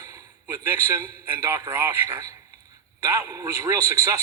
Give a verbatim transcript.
with Nixon and Doctor Ochsner. That was real success.